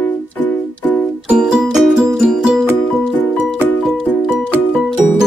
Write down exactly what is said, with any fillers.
(no speech)